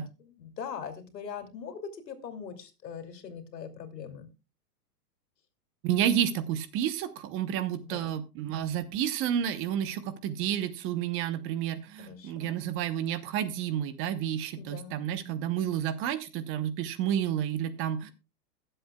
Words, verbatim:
Да, этот вариант мог бы тебе помочь, э, решении твоей проблемы? У меня есть такой список, он прям вот, э, Да. м, а, записан, и он еще как-то делится у меня, например, м, я Хорошо. называю его необходимые, да, вещи. То есть Да. там, знаешь, когда мыло заканчивается, ты там запишешь мыло или там